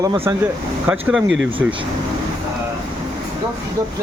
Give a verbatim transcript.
Ama sence kaç gram geliyor bu söğüş? dört yüz dört yüz